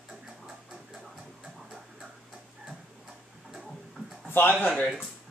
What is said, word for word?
five hundred